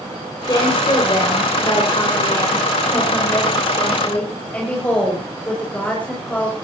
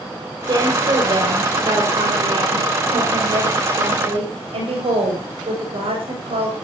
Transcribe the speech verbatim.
Then stood them that are lost, and behold, for the gods have called